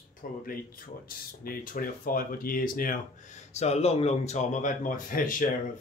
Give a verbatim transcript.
probably nearly twenty-five odd years now. So a long, long time. I've had my fair share of